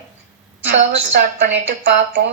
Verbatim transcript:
Start பண்ணிட்டு பார்ப்போம்.